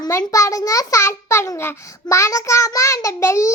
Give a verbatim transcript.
comment பண்ணுங்க, share பண்ணுங்க, மறக்காம அந்த பெல்